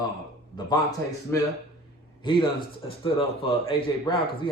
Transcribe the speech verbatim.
uh, Devontae Smith. He done st stood up for A J Brown because he